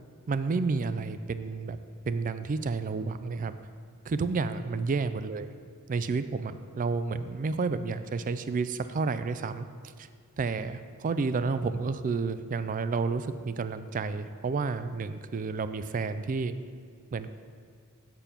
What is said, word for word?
มันไม่มีอะไรเป็นแบบเป็นดังที่ใจเราหวังเลยครับคือทุกอย่างมันแย่หมดเลยในชีวิตผมอะเราเหมือนไม่ค่อยแบบอยากจะใช้ชีวิตสักเท่าไรด้วยซ้ำแต่ข้อดีตอนนั้นของผมก็คืออย่างน้อยเรารู้สึกมีกำลังใจเพราะว่าหนึ่งคือเรามีแฟนที่เหมือน